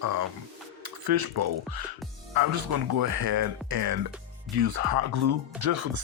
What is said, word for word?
um, fishbowl, I'm just going to go ahead and use hot glue just for the